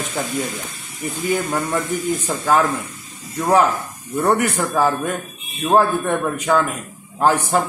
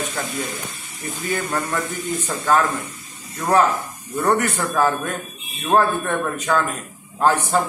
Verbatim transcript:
कर दिया गया। इसलिए मनमोहन जी की सरकार में, युवा विरोधी सरकार में युवा जितने परेशान हैं, आज सब